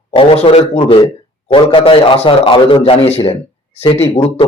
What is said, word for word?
অবসরের পূর্বে কলকাতায় আসার আবেদন জানিয়েছিলেন, সেটি গুরুত্ব